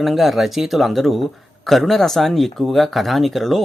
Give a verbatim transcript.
కారణంగా రచయితలు అందరూ కరుణ రసాన్ని ఎక్కువగా కథానికలలో